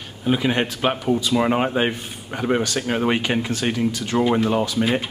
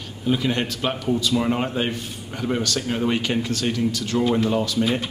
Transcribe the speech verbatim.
And looking ahead to Blackpool tomorrow night, they've had a bit of a sickener at the weekend, conceding to draw in the last minute.